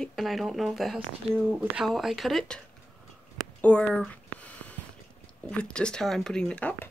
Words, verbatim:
and I don't know if that has to do with how I cut it or with just how I'm putting it up.